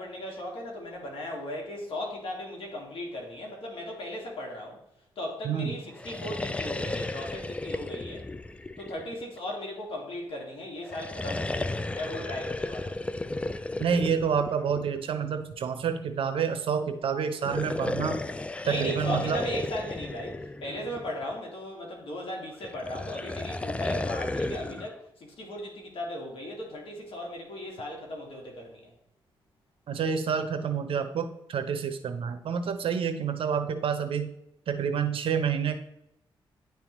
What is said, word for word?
पढ़ने का शौक है ना, तो मैंने बनाया हुआ है कि सौ किताबें मुझे कंप्लीट करनी है। मतलब मैं तो पहले से पढ़ रहा हूँ, तो अब तक मेरी चौंसठ हो गई है, तो छत्तीस और मेरे को कंप्लीट करनी है ये साल। नहीं, ये तो आपका बहुत ही अच्छा, मतलब चौंसठ किताबें सौ किताबें एक साल में पढ़ना तकरीबन मतलब एक साल में नहीं भाई, पहले से मैं पढ़ रहा हूँ। मैं तो मतलब दो हज़ार बीस से पढ़ रहा हूँ, अभी तक चौंसठ जितनी किताबें हो गई है, तो छत्तीस और मेरे को ये साल खत्म होते होते करनी है। अच्छा, इस साल खत्म होते आपको छत्तीस करना है, तो मतलब सही है कि मतलब आपके पास अभी तकरीबन छः महीने